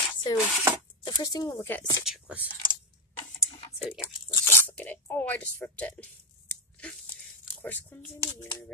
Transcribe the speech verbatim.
So the first thing we'll look at is the checklist. So yeah, let's just look at it. Oh, I just ripped it. Of course, clumsy me.